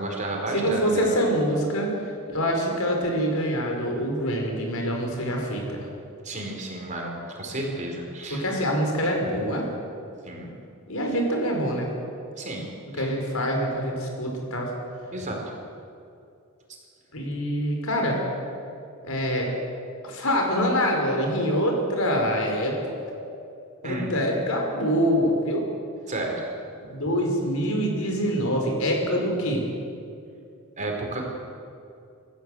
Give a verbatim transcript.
Gosta Se não fosse bastante. essa música, eu acho que ela teria ganhado o Grammy de melhor música já feita. Sim, sim, mano, com certeza. Porque assim, a música ela é boa Sim, e a gente também é bom, né? sim, O que a gente faz, né? O que a gente escuta e tal. exato. E, cara, é, falando agora em outra época, outra Hum, época boa, viu? certo. dois mil e dezenove, época do quê? Época